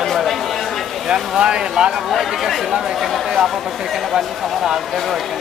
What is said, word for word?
লাগাবো এদিকে ছিলাম এখানে, আপাতত এখানে বাড়ি আমার আসবে।